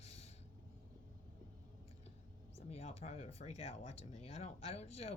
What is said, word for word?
Some of y'all probably would freak out watching me. I don't I don't show